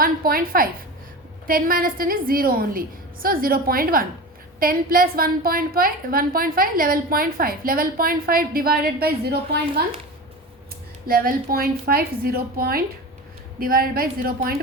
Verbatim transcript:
one point five. ten minus ten is zero only. So zero point one. ten plus one point five, eleven point five. eleven point five divided by zero point one. eleven point five, zero point divided by zero point one.